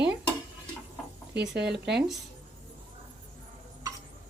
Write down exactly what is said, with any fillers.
తీసేయాలి ఫ్రెండ్స్.